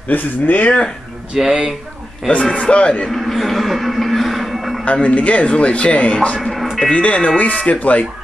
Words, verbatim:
This is Near. Jay. Let's get started. I mean, the game's really changed. If you didn't know, we skipped like